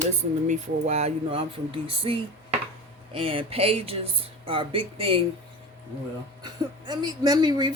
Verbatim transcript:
listening to me for a while, you know I'm from D C, and pages are a big thing. Well, let me let me read